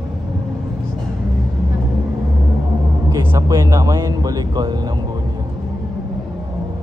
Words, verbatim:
Okay, siapa yang nak main boleh call nombor ni.